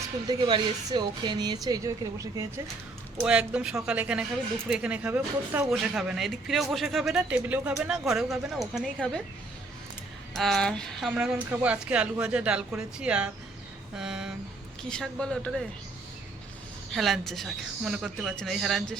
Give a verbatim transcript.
School থেকে বাড়ি এসছে, ও খেয়ে নিয়েছে, এই যে এখানে বসে খেয়েছে। ও একদম সকালে এখানে খাবে, দুপুরে এখানে খাবে, কোথাও বসে খাবে না, এদিক ফিরেও বসে খাবে না, টেবিলেও খাবে না, ঘরেও খাবে না, ওখানেই খাবে। আর আমরা এখন খাবো আজকে আলু ভাজা, ডাল করেছি, আর কী শাক বলো ওটা রে, হেলাঞ্চে শাক, মনে করতে পারছি না, এই হেলাঞ্চে